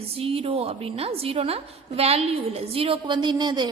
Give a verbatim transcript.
zero அப்படின்னா ஜீரோனா value இல்லை, ஜீரோக்கு வந்து என்னது